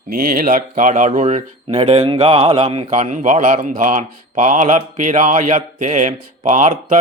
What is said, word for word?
நீலக்கடலுள் நெடுங்காலம் கண் வளர்ந்தான் பாலப்பிராயத்தே பார்த்த